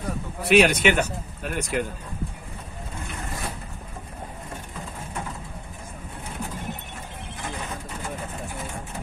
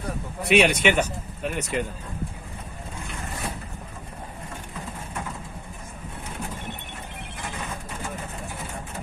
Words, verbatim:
Sí, a la izquierda. Dale a la izquierda.